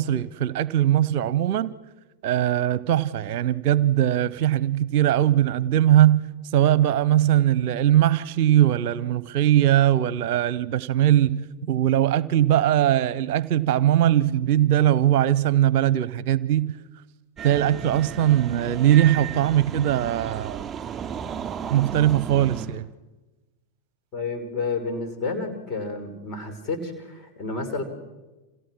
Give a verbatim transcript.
مصري في الأكل المصري عموما آه، تحفة يعني بجد. آه، في حاجات كتيرة أوي بنقدمها، سواء بقى مثلا ال- المحشي ولا الملوخية ولا البشاميل. ولو أكل بقى الأكل بتاع ماما اللي في البيت ده، لو هو عليه سمنة بلدي والحاجات دي، تلاقي الأكل أصلا آه، ليه ريحة وطعم كده مختلفة خالص يعني. طيب، آه، بالنسبة لك، آه، ما حسيتش انه مثلا